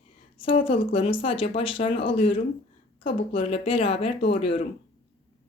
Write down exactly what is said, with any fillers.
Salatalıklarını sadece başlarını alıyorum. Kabuklarıyla beraber doğruyorum.